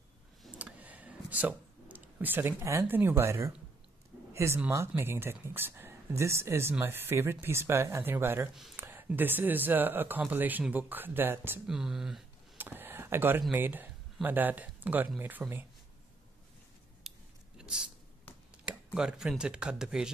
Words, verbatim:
So, we're studying Anthony Ryder, his mark-making techniques. This is my favorite piece by Anthony Ryder. This is a, a compilation book that um, I got it made. My dad got it made for me. It's got it printed, cut the pages.